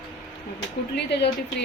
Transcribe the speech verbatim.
कुठली त्याच्यावरती फ्री